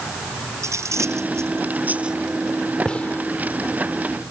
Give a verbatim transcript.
(no speech)